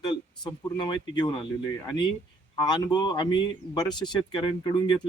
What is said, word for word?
बद्दल संपूर्ण माहिती घेऊन आलेलो आहे आणि हा अनुभव आम्ही बऱ्याचशा शेतकऱ्यांकडून घेतला.